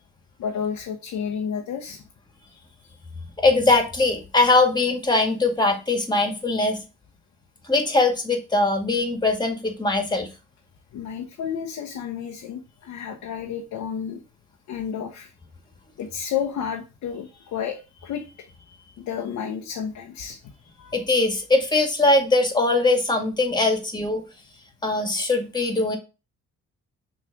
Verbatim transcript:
but also cheering others. Exactly. I have been trying to practice mindfulness, which helps with uh, being present with myself. Mindfulness is amazing. I have tried it on and off. It's so hard to quit, quit the mind sometimes. It is. It feels like there's always something else you uh, should be doing.